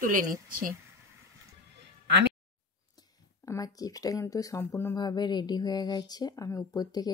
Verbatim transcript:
তুলে নিচ্ছি। আমি আমার চিপসটা কিন্তু সম্পূর্ণভাবে রেডি হয়ে গেছে। আমি উপর থেকে